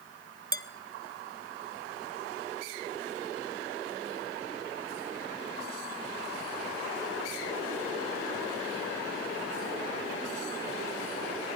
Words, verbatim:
(no speech)